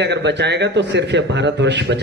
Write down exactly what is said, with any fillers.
अगर बचाएगा तो सिर्फ ये भारतवर्ष बचाएगा।